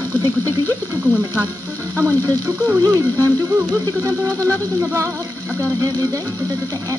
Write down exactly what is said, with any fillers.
Cuckoo, cuckoo, here's the cuckoo in the clock. And when he says cuckoo, he means it's time to woo. We'll stick a temper of the lovers in the block. I've got a heavy day, at